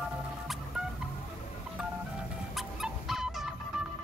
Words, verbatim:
(no speech)